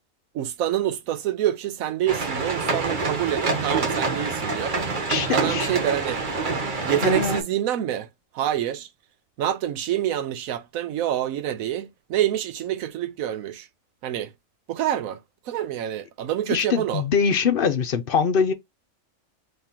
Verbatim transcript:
Ustanın ustası diyor ki sen değilsin diyor. Ustanın kabul ediyor. Tamam sen değilsin diyor. Adam şey der hani yeteneksizliğimden mi? Hayır. Ne yaptım? Bir şey mi yanlış yaptım? Yo yine değil. Neymiş? İçinde kötülük görmüş. Hani bu kadar mı? Bu kadar mı yani? Adamı kötü İşte yapan o. değişemez misin? Pandayı